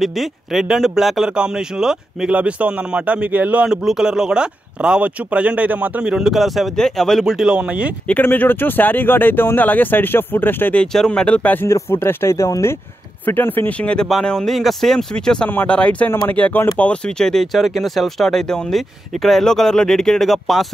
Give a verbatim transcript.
ఇది red and black colour కాంబినేషన్లో మీకు లభిస్తూ ఉందన్నమాట. మీకు ఎల్లో అండ్ బ్లూ కలర్లో కూడా రావచ్చు. ప్రజెంట్ అయితే మాత్రం ఈ రెండు కలర్స్ అయితే అవైలబిలిటీలో ఉన్నాయి. ఇక్కడ మీరు చూడొచ్చు శారీ గార్డ్ అయితే ఉంది, అలాగే సైడ్ స్టెప్ ఫుట్ రెస్ట్ అయితే ఇచ్చారు. మెటల్ ప్యాసింజర్ ఫుట్ రెస్ట్ అయితే ఉంది. ఫిట్ అండ్ ఫినిషింగ్ అయితే బాగానే ఉంది. ఇంకా సేమ్ స్విచెస్ అనమాట. రైట్ సైడ్ మనకి అకౌంట్ పవర్ స్విచ్ అయితే ఇచ్చారు. కింద సెల్ఫ్ స్టార్ట్ అయితే ఉంది. ఇక్కడ ఎల్లో కలర్లో డెడికేటెడ్గా పాస్